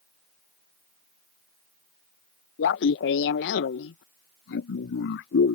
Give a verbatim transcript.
Y'all keep hearing them numbers.